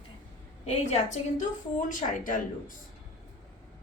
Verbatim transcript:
এই যাচ্ছে কিন্তু ফুল শাড়িটার লুকস।